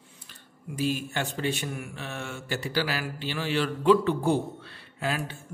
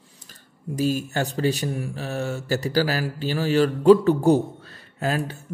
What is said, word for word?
the aspiration uh, catheter, and you know you're good to go. And